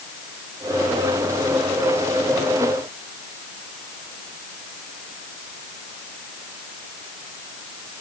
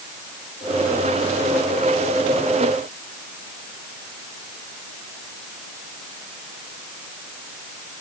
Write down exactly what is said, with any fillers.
(no speech)